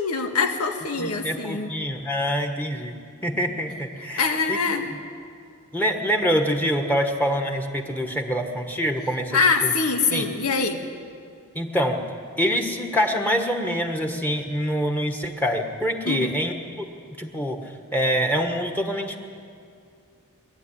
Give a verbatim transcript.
É fofinho, É assim. fofinho. Ah, entendi. E É. le- lembra outro dia eu tava te falando a respeito do Shangri-La Frontier, que eu comecei a Ah, assistir? sim, sim. Sim. E aí? Então, ele se encaixa mais ou menos assim no, no Isekai. Por quê? É, Uhum. em- tipo, é, é um mundo totalmente